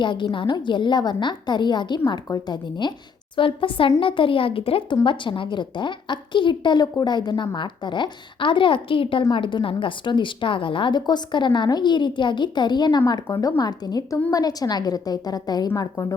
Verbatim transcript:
ಯಾಗಿ ನಾನು ಎಲ್ಲವನ್ನ ತರಿಯಾಗಿ ಮಾಡ್ಕೊಳ್ತಾ ಇದ್ದೀನಿ. ಸ್ವಲ್ಪ ಸಣ್ಣ ತರಿಯಾಗಿದ್ದರೆ ತುಂಬ ಚೆನ್ನಾಗಿರುತ್ತೆ. ಅಕ್ಕಿ ಹಿಟ್ಟಲ್ಲೂ ಕೂಡ ಇದನ್ನು ಮಾಡ್ತಾರೆ, ಆದರೆ ಅಕ್ಕಿ ಹಿಟ್ಟಲ್ಲಿ ಮಾಡಿದ್ದು ನನಗೆ ಅಷ್ಟೊಂದು ಇಷ್ಟ ಆಗಲ್ಲ. ಅದಕ್ಕೋಸ್ಕರ ನಾನು ಈ ರೀತಿಯಾಗಿ ತರಿಯನ್ನು ಮಾಡಿಕೊಂಡು ಮಾಡ್ತೀನಿ. ತುಂಬಾ ಚೆನ್ನಾಗಿರುತ್ತೆ ಈ ಥರ ತರಿ ಮಾಡಿಕೊಂಡು